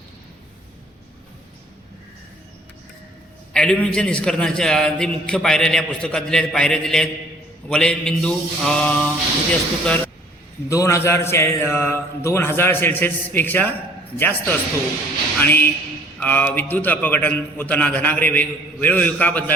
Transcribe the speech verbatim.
ॲल्युमिनच्या निष्कर्षणाच्या आधी मुख्य पायऱ्या या पुस्तकात दिल्या आहेत. पायऱ्या दिल्या आहेत. वलयबिंदू किती असतो तर दोन हजार से दोन हजार सेल्सिअसपेक्षा जास्त असतो आणि विद्युत अपघटन होताना धनाग्रे वेग वेळोवेळी का बदला